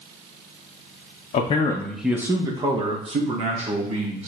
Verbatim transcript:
Apparently, he assumed the color of supernatural beings.